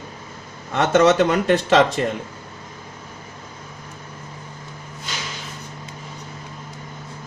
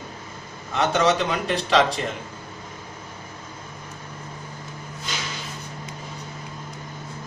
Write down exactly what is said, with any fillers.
ఆ తర్వాత మనం టెస్ట్ స్టార్ట్ చేయాలి.